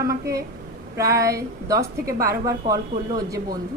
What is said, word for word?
আমাকে প্রায় দশ থেকে বারো বার কল করলো ওর যে বন্ধু,